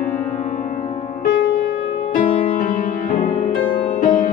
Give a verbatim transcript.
(no speech)